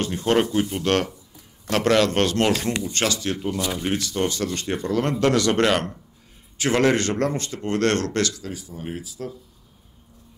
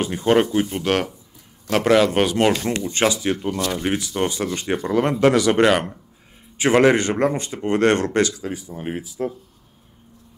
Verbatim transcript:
хора, които да направят възможно участието на левицата в следващия парламент. Да не забравяме, че Валери Жаблянов ще поведе Европейската листа на левицата